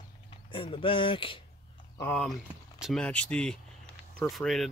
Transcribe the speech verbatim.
and the back um, to match the perforated